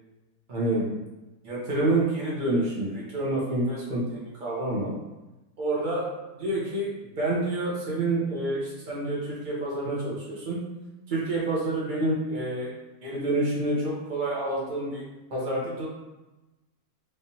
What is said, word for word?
Hani, yatırımın geri dönüşü, return of investment diye bir kavram var. Orada diyor ki, ben diyor senin, eee, işte sen diyor Türkiye pazarına çalışıyorsun. Türkiye pazarı benim, eee, geri dönüşünü çok kolay aldığım bir pazar değil.